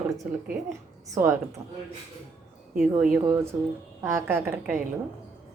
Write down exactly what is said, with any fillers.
రుచులకి స్వాగతం. ఇగో ఈరోజు ఆ కాకరకాయలు